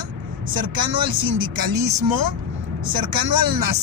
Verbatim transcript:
cercano al sindicalismo, cercano al nazismo.